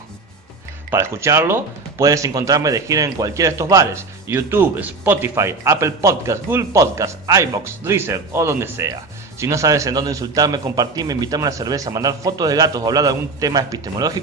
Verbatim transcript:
Para escucharlo, puedes encontrarme de gira en cualquiera de estos bares: YouTube, Spotify, Apple Podcast, Google Podcast, iVoox, Deezer o donde sea. Si no sabes en dónde insultarme, compartirme, invitarme a una cerveza, mandar fotos de gatos o hablar de algún tema epistemológico,